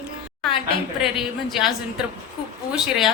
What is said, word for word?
हा टेम्पररी म्हणजे अजून तर खूप उशीर आहे,